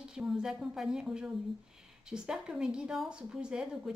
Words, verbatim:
qui vont nous accompagner aujourd'hui. J'espère que mes guidances vous aident au quotidien.